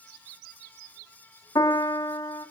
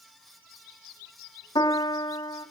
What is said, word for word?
(no speech)